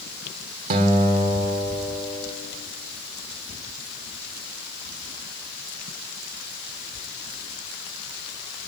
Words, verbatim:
(no speech)